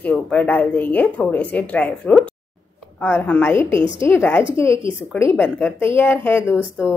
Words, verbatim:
के ऊपर डाल देंगे थोड़े से ड्राई फ्रूट और हमारी टेस्टी राजगिरे की सुकड़ी बनकर तैयार है दोस्तों।